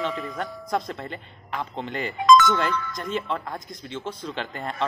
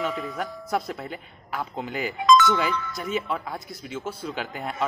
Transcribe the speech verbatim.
Notification सबसे पहले आपको मिले। सो गाइस चलिए और आज की इस वीडियो को शुरू करते हैं। और